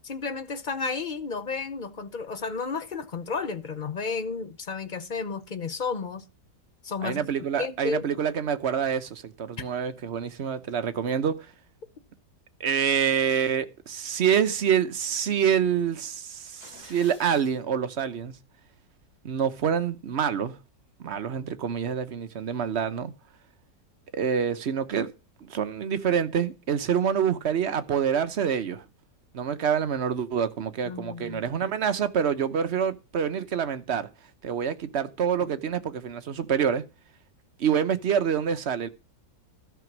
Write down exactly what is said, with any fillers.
Simplemente están ahí, nos ven, nos controlan, o sea, no, no es que nos controlen, pero nos ven, saben qué hacemos, quiénes somos, son Hay más una película, hay una exigentes. película que me acuerda de eso, Sector nueve, que es buenísima, te la recomiendo. Eh, si es, si el, si el, si el alien o los aliens no fueran malos, malos entre comillas de definición de maldad, ¿no? Eh, sino que son indiferentes, el ser humano buscaría apoderarse de ellos. No me cabe la menor duda, como que, como que no eres una amenaza, pero yo prefiero prevenir que lamentar. Te voy a quitar todo lo que tienes porque al final son superiores y voy a investigar de dónde sale.